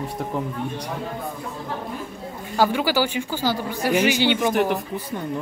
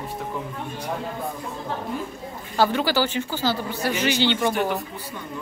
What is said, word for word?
В таком виде. А вдруг это очень вкусно, а то просто в жизни не пробовала. Это вкусно, но